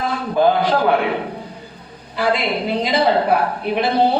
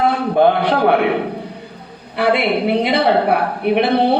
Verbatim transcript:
ഭാഷ പറയും. അതെ, നിങ്ങളുടെ കുഴപ്പ. ഇവിടെ നൂറ്